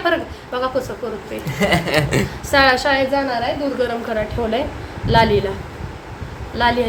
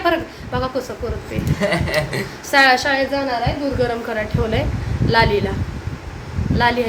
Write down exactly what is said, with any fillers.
बरं बघा कसं करतोय. शाळेत जाणार आहे, दूध गरम करायला ठेवलंय लालीला. लाली